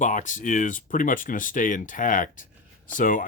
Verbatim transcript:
box is pretty much going to stay intact. So